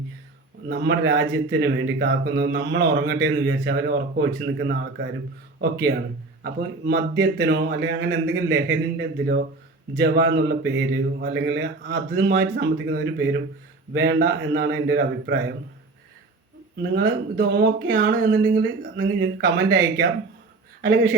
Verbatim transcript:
നമ്മുടെ രാജ്യത്തിന് വേണ്ടി കാക്കുന്നത്, നമ്മൾ ഉറങ്ങട്ടെ എന്ന് വിചാരിച്ച് അവർ ഉറക്കം വെച്ച് നിൽക്കുന്ന ആൾക്കാരും ഒക്കെയാണ്. അപ്പോൾ മദ്യത്തിനോ അല്ലെങ്കിൽ അങ്ങനെ എന്തെങ്കിലും ലഹരിൻ്റെ ഇതിലോ ജവാൻ എന്നുള്ള പേര് അല്ലെങ്കിൽ അതുമായിട്ട് സംബന്ധിക്കുന്ന ഒരു പേരും വേണ്ട എന്നാണ് എൻ്റെ ഒരു അഭിപ്രായം. നിങ്ങൾ ഇത് ഓക്കെയാണ് എന്നുണ്ടെങ്കിൽ നിങ്ങൾക്ക് കമൻ്റ് അയക്കാം, അല്ലെങ്കിൽ